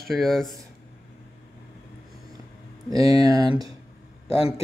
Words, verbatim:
Asturias. And don't